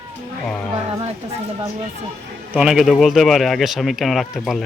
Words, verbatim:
আমার একটা ছেলে বাবু আছে। তো অনেকে তো বলতে পারে আগের স্বামী কেন রাখতে পারলেন